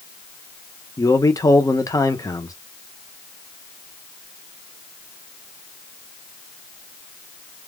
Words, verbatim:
You will be told when the time comes.